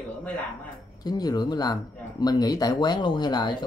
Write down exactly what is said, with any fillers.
rưỡi mới làm á anh. chín giờ rưỡi mới làm. Dạ. Mình nghỉ tại quán luôn hay là